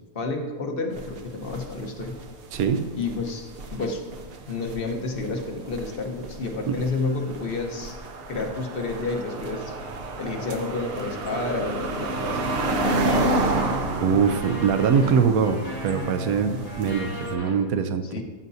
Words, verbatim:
Fallen Order, creo que llamaba, si no estoy. Sí. Y pues, pues, no, obviamente seguir las películas de Star Wars. Y aparte en ese juego tú podías crear tu historia ya y después elegir si era muy bueno con espada. Uf, la verdad nunca lo he jugado, pero parece melo, parece muy interesante. Sí.